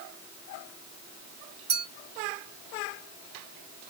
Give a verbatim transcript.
(no speech)